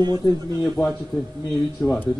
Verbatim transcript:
Думати, вміє бачити, вміє відчувати.